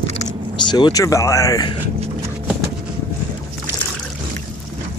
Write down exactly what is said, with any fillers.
Siła Valley.